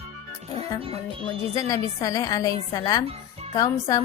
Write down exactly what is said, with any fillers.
ya, mukjizat Nabi Saleh alaihissalam. Kaum Samud